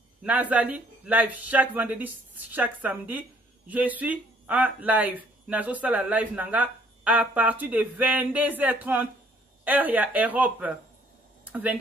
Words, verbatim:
Nazali live chaque vendredi, chaque samedi. Je suis en live. Nazo sala live nanga à partir de vingt-deux heures trente heure ya Europe.